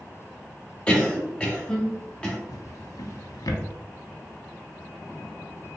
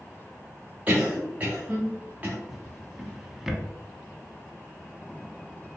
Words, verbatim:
(no speech)